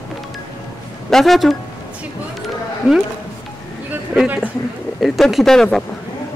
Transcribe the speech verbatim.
나 사줘. 지금? 응? 이거 들어갈 수 있어? 일단 기다려봐봐.